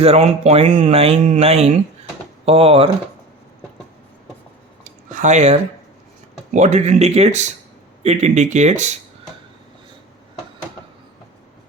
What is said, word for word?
around zero point nine nine or higher, what it indicates? It indicates